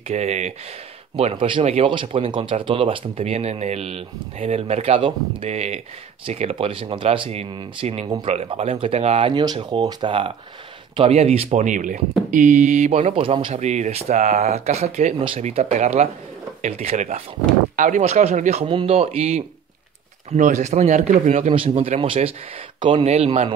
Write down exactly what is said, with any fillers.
que, bueno, pero si no me equivoco se puede encontrar todo bastante bien en el, en el mercado, de, sí que lo podréis encontrar sin, sin ningún problema, ¿vale? Aunque tenga años, el juego está todavía disponible. Y bueno, pues vamos a abrir esta caja que nos evita pegarla el tijeretazo. Abrimos Caos en el Viejo Mundo y no es de extrañar que lo primero que nos encontremos es con el manual